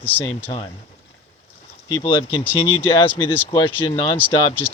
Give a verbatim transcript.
the same time. People have continued to ask me this question nonstop, just